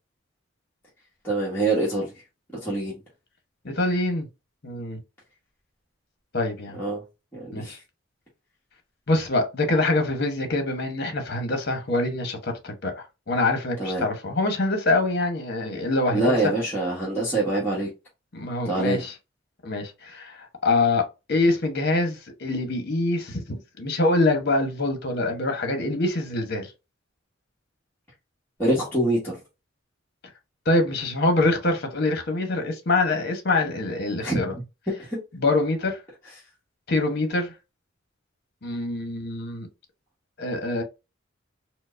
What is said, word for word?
تمام، هي الإيطالي. الإيطاليين. إيطاليين. مم. طيب يعني اه يعني. ماشي. بص بقى، ده كده حاجة في الفيزياء كده، بما إن إحنا في هندسة وريني شطارتك بقى، وأنا عارف إنك مش تمام. تعرفه، هو مش هندسة أوي يعني، آه، إلا لا يا وهندسة. باشا، هندسة يبقى عيب عليك. ما هو تعالى. ماشي. ماشي. آه إيه اسم الجهاز اللي بيقيس، مش هقول لك بقى الفولت ولا الأمبير والحاجات دي، اللي بيقيس الزلزال؟ ريختوميتر. طيب مش عشان هو بالريختر فتقول لي ريختوميتر، اسمع اسمع ال- ال- الاختيارات: باروميتر، تيروميتر، مم، آه، آه،